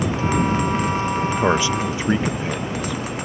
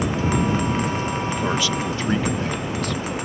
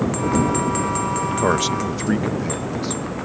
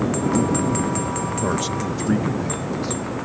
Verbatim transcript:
Carson with three companions.